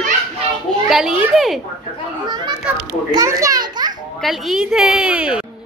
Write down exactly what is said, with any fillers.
कल ईद है, कल जाएगा, कल ईद है।